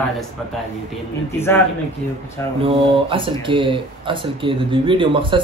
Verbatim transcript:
अस्पताल डिटेल इंतजार में कियो कुछ نو اصل کې اصل کې د دې ویډیو مقصد